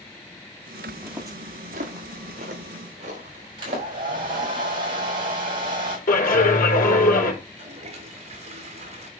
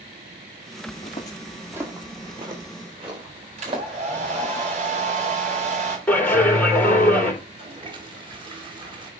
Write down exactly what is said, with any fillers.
(no speech)